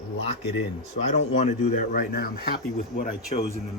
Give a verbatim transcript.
lock it in. So I don't want to do that right now. I'm happy with what I chose in the